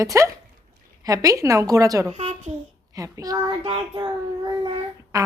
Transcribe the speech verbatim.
আচ্ছা হ্যাপি নাও ঘোড়া চড়ো happy happy